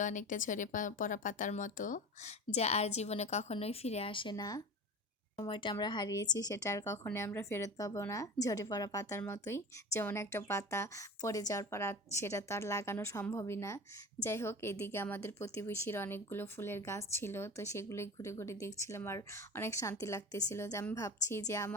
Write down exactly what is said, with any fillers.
অনেকটা ঝরে পড়া পাতার মতো, যা আর জীবনে কখনোই ফিরে আসে না। সময়টা আমরা হারিয়েছি সেটা আর কখনোই আমরা ফেরত পাবো না। ঝরে পড়া পাতার মতোই, যেমন একটা পাতা পড়ে যাওয়ার পর সেটা তো আর লাগানো সম্ভবই না। যাই হোক, এদিকে আমাদের প্রতিবেশীর অনেকগুলো ফুলের গাছ ছিল, তো সেগুলোই ঘুরে ঘুরে দেখছিলাম আর অনেক শান্তি লাগতেছিল। যে আমি ভাবছি যে আমার